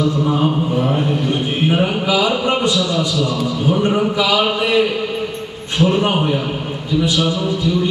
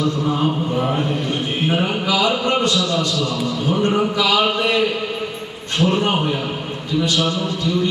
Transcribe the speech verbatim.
निरंकार प्रभ सदा सलामत। हुण निरंकार दे फुर ना होया जिवें सानू थ्योरी